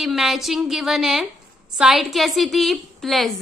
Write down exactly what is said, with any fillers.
matching given है, side कैसी थी, प्लेज